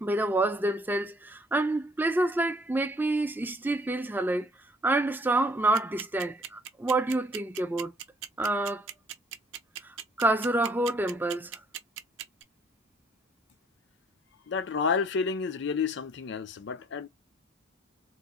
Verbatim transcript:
by the walls themselves, and places like make me history feels alive and strong, not distant. What do you think about uh, Kazuraho temples? That royal feeling is really something else, but at